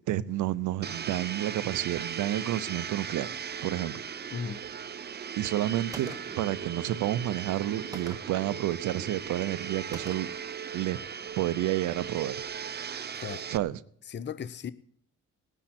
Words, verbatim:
te- no- nos dan la capacidad, dan el conocimiento nuclear, por ejemplo. Ujú. Y solamente para que no sepamos manejarlo y ellos puedan aprovecharse de toda la energía que eso les podría llegar a proveer. O sea, ¿Sabes? siento que sí.